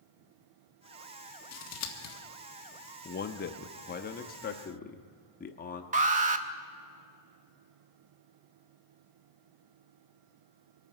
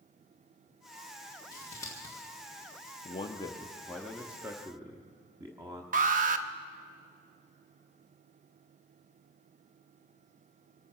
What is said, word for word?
One day, quite unexpectedly, the aunt...